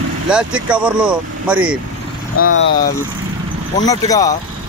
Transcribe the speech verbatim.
plastic కవర్లు మరి ఉన్నట్టుగా